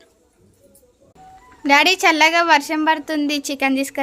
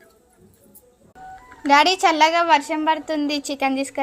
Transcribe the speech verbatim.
daddy చల్లగా వర్షం పడుతుంది, చికెన్ తీసుకు